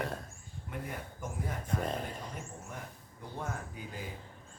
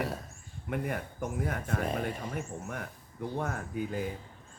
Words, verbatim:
มันเนี่ยตรงเนี้ยอาจารย์มันเลยทำให้ผมอะรู้ว่าดีเลย์